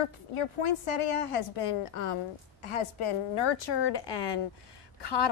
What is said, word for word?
Your poinsettia has been um, has been nurtured and coddled